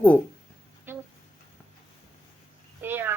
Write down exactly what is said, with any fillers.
Ku.